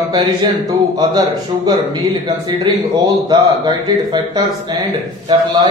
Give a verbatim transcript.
comparison to other sugar meal, considering all the guided factors and apply